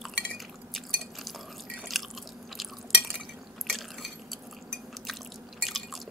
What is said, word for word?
(no speech)